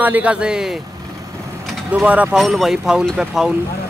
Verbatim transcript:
मालिका से दोबारा फाउल भाई, फाउल पे फाउल।